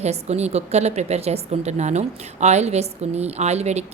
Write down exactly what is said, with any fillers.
వేసుకుని కుక్కర్లో ప్రిపేర్ చేసుకుంటున్నాను. ఆయిల్ వేసుకుని ఆయిల్ వేడి